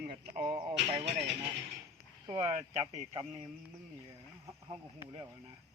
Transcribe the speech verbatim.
เอาเอาไปว่าได้นะตัวจับอีกกำนี่มึงนี่เขาก็หูแล้วนะ